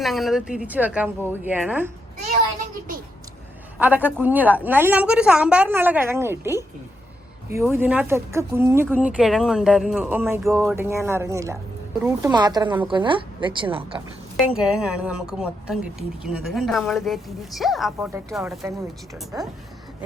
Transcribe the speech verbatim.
അങ്ങനെ അത് തിരിച്ചു വെക്കാൻ പോവുകയാണ്. അതൊക്കെ കുഞ്ഞതാ. എന്നാലും നമുക്കൊരു സാമ്പാറിനുള്ള കിഴങ്ങ് കിട്ടി. അയ്യോ, ഇതിനകത്തൊക്കെ കുഞ്ഞു കുഞ്ഞു കിഴങ്ങുണ്ടായിരുന്നു. ഓ മൈ ഗോഡ്, ഞാൻ അറിഞ്ഞില്ല. റൂട്ട് മാത്രം നമുക്കൊന്ന് വെച്ച് നോക്കാം. ഇത്രയും കിഴങ്ങാണ് നമുക്ക് മൊത്തം കിട്ടിയിരിക്കുന്നത്. കണ്ടോ, നമ്മളിതേ തിരിച്ച് ആ പൊട്ടറ്റോ അവിടെ തന്നെ വെച്ചിട്ടുണ്ട്.